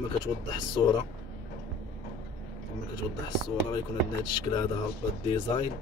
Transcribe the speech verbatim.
كما كتوضح الصوره كما كتوضح الصوره غيكون عندنا هذا الشكل هذا هابط الديزاين.